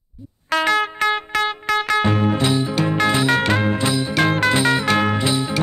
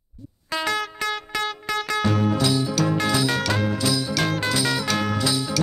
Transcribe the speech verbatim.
(no speech)